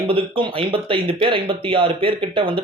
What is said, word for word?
ஐம்பதுக்கும் ஐம்பத்தைந்து பேர் ஐம்பத்தி ஆறு பேர் கிட்ட வந்து